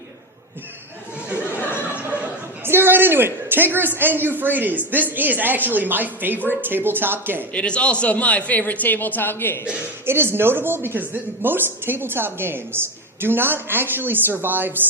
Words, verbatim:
Let's get right into it. Tigris and Euphrates. This is actually my favorite tabletop game. It is also my favorite tabletop game. It is notable because the, most tabletop games do not actually survive